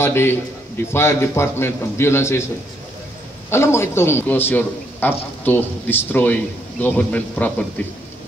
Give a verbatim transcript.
The, the fire department, ambulances. Alam mo itong because you're up to destroy government property.